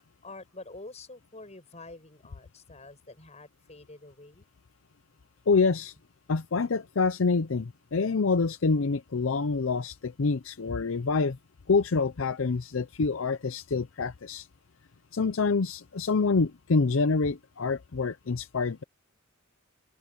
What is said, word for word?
art, but also for reviving art styles that had faded away. Oh, yes, I find that fascinating. A I models can mimic long lost techniques or revive cultural patterns that few artists still practice. Sometimes someone can generate artwork inspired by